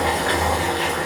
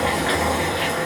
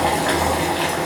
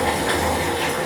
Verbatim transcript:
(no speech)